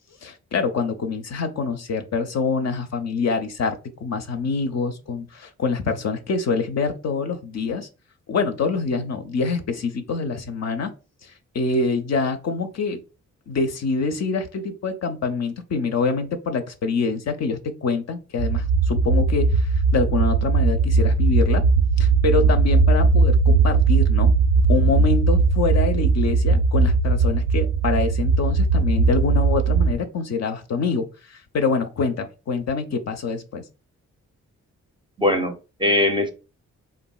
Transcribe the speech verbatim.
Claro, cuando comienzas a conocer personas, a familiarizarte con más amigos, con, con las personas que sueles ver todos los días, bueno, todos los días no, días específicos de la semana, eh, ya como que decides ir a este tipo de campamentos, primero obviamente por la experiencia que ellos te cuentan, que además supongo que de alguna u otra manera quisieras vivirla, pero también para poder compartir, ¿no? Un momento fuera de la iglesia con las personas que para ese entonces también de alguna u otra manera considerabas tu amigo. Pero bueno, cuéntame, cuéntame qué pasó después. Bueno, en